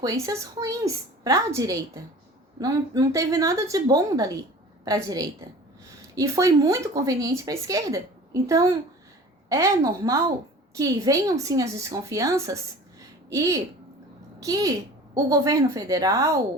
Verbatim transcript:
consequências ruins para a direita. Não, não teve nada de bom dali para a direita. E foi muito conveniente para a esquerda. Então, é normal que venham sim as desconfianças e que o governo federal